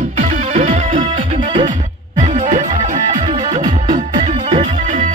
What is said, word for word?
(no speech)